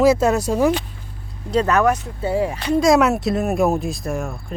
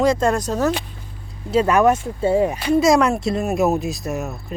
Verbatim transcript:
경우에 따라서는 이제 나왔을 때 한 대만 기르는 경우도 있어요.